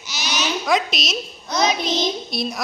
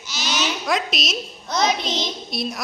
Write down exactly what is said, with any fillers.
and a tin, a tin in a